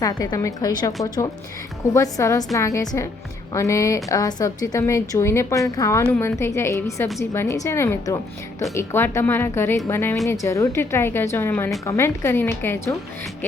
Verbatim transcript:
સાથે તમે ખાઈ શકો છો। ખૂબ જ સરસ લાગે છે અને સબ્જી તમે જોઈને પણ ખાવાનું મન થઈ જાય એવી સબ્જી બની છે ને મિત્રો। તો એકવાર તમારા ઘરે બનાવીને જરૂરથી ટ્રાય કરજો અને મને કમેન્ટ કરીને કહેજો કે